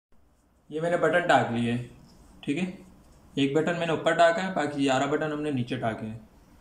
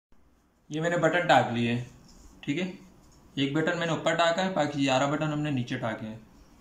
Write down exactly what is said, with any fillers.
ये मैंने बटन टाक लिए, ठीक है। एक बटन मैंने ऊपर टाका है, बाकी ग्यारह बटन हमने नीचे टाके हैं।